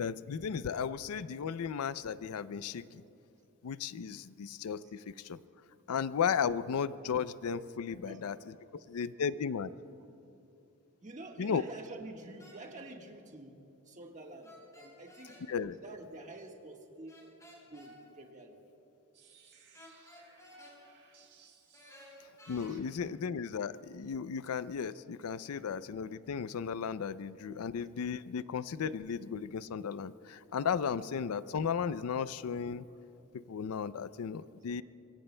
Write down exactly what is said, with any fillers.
That the thing is that I would say the only match that they have been shaky, which is this Chelsea fixture. And why I would not judge them fully by that is because it's a derby match. You know, You you know, know, they actually drew. They actually drew to Sunderland, and I think that yes, was their highest conceded goal in the Premier League. no. The thi- the thing is that you you can, yes, you can say that, you know, the thing with Sunderland that they drew and they they, they considered the late goal against Sunderland, and that's why I'm saying that Sunderland is now showing people now that, you know, they